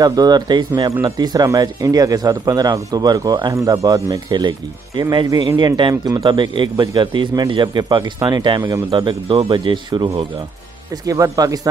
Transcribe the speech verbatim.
अब दो हज़ार तेईस में अपना तीसरा मैच इंडिया के साथ पंद्रह अक्टूबर को अहमदाबाद में खेलेगी। ये मैच भी इंडियन टाइम के मुताबिक एक बजकर तीस मिनट जबकि पाकिस्तानी टाइम के मुताबिक दो बजे शुरू होगा। इसके बाद पाकिस्तान